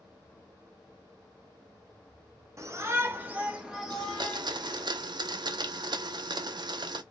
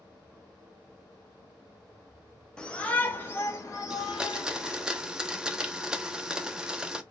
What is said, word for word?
(no speech)